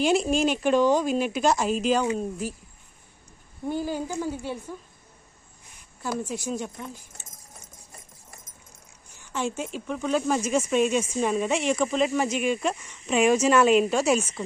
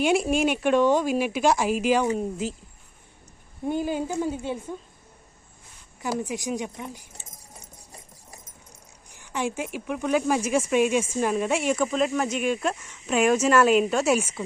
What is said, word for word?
అని నేను ఎక్కడో విన్నట్టుగా ఐడియా ఉంది. మీలో ఎంతమందికి తెలుసు కామెంట్ సెక్షన్ చెప్పండి. అయితే ఇప్పుడు పుల్లటి మజ్జిగ స్ప్రే చేస్తున్నాను కదా, ఈ యొక్క పుల్లటి మజ్జిగ యొక్క ప్రయోజనాలు ఏంటో తెలుసుకుందాం.